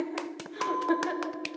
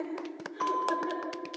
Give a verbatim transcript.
(no speech)